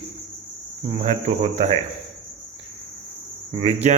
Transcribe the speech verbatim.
महत्व होता है। विज्ञान